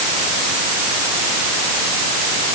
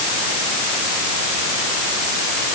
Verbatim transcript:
(no speech)